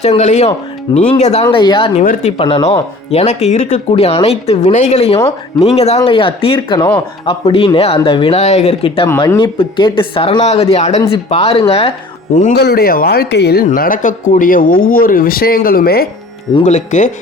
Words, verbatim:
கஷ்டங்களையும் நீங்கள் தாங்க ஐயா நிவர்த்தி பண்ணணும், எனக்கு இருக்கக்கூடிய அனைத்து வினைகளையும் நீங்கள் தாங்க ஐயா தீர்க்கணும் அப்படின்னு அந்த விநாயகர்கிட்ட மன்னிப்பு கேட்டு சரணாகதி அடைஞ்சு பாருங்க. உங்களுடைய வாழ்க்கையில் நடக்கக்கூடிய ஒவ்வொரு விஷயங்களுமே உங்களுக்கு